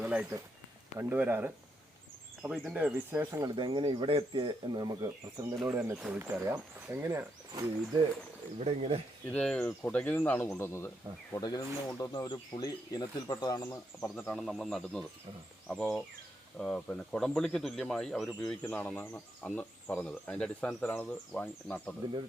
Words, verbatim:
കൂടുതലായിട്ട് കണ്ടുവരാറ്. അപ്പോൾ ഇതിൻ്റെ വിശേഷങ്ങൾ, ഇതെങ്ങനെ ഇവിടെ എത്തിയ എന്ന് നമുക്ക് പ്രസിഡന്റിനോട് തന്നെ ചോദിച്ചറിയാം. എങ്ങനെയാണ് ഇത് ഇവിടെ ഇങ്ങനെ? ഇത് കുടകിൽ നിന്നാണ് കൊണ്ടുവന്നത്. കുടകിൽ നിന്ന് കൊണ്ടുവന്ന ഒരു പുളി ഇനത്തിൽപ്പെട്ടതാണെന്ന് പറഞ്ഞിട്ടാണ് നമ്മൾ നടുന്നത്. അപ്പോൾ പിന്നെ കുടംപുളിക്ക് തുല്യമായി അവർ ഉപയോഗിക്കുന്നതാണെന്നാണ് അന്ന് പറഞ്ഞത്. അതിൻ്റെ അടിസ്ഥാനത്തിലാണത് വാങ്ങി നട്ടത്. ഇതിൻ്റെ ഒരു